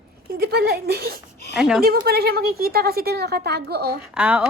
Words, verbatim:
Hindi pala, hindi. Ano? Hindi mo pala siya makikita kasi dito nakatago, oh. Ah,